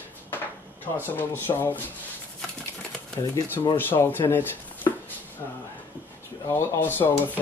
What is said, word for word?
Toss a little salt. Gotta get some more salt in it. Uh, also with